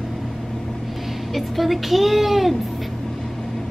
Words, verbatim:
It's for the kids.